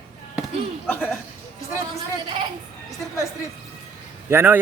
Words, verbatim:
Street, street. Street ba, street? Yan o.